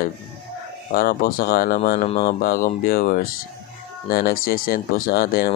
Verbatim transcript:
Para po sa kaalaman ng mga bagong viewers na nagsisend po sa atin